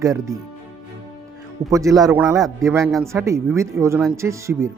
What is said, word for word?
गर्दी। उपजिल्हा रुग्णालयात दिव्यांगांसाठी विविध योजनांचे शिबिर।